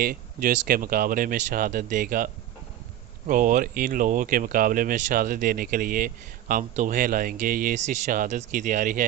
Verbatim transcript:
जो इसके मुकाबले में शहादत देगा और इन लोगों के मुकाबले में शहादत देने के लिए हम तुम्हें लाएंगे। ये इसी शहादत की तैयारी है